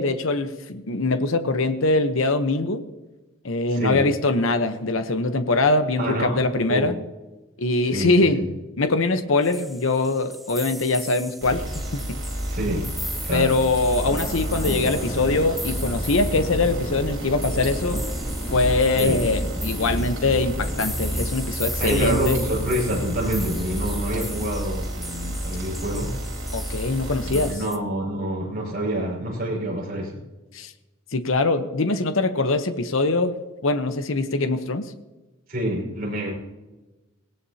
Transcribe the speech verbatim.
De hecho, el, me puse al corriente el día domingo. Eh, sí. No había visto nada de la segunda temporada. Vi un ah, recap no. de la primera. Y sí. sí, me comí un spoiler. Yo, obviamente, ya sabemos cuál. Sí. Pero aún así, cuando llegué al episodio y conocía que ese era el episodio en el que iba a pasar eso, fue eh, igualmente impactante. Es un episodio excelente. Es sorpresa totalmente, porque no, no había jugado el juego. Ok, ¿no conocías? No, no, no sabía, no sabía que iba a pasar eso. Sí, claro. Dime si no te recordó ese episodio. Bueno, no sé si viste Game of Thrones. Sí, lo me...